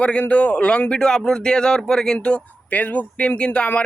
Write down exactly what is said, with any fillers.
পর কিন্তু long video upload দিয়ে যাওয়ার পরে কিন্তু ফেসবুক টিম কিন্তু আমার